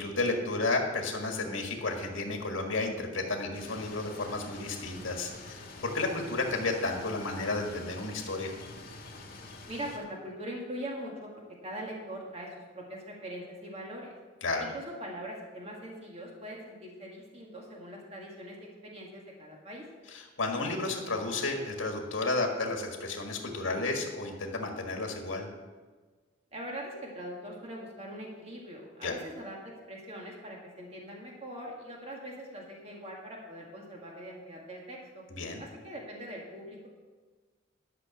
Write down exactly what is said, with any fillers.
Club de lectura, personas de México, Argentina y Colombia interpretan el mismo libro de formas muy distintas. ¿Por qué la cultura cambia tanto la manera de entender una historia? Mira, pues la cultura influye mucho porque cada lector trae sus propias referencias y valores. Claro. Incluso palabras y temas sencillos pueden sentirse distintos según las tradiciones y experiencias de cada país. Cuando un libro se traduce, ¿el traductor adapta las expresiones culturales o intenta mantenerlas igual? La verdad es que el traductor suele buscar un equilibrio. A Ya. veces adapta expresiones para que se entiendan mejor y otras veces las deja igual para poder conservar la identidad del texto. Así Bien. que depende del público.